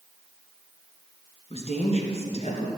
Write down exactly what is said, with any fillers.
It was dangerous and deadly.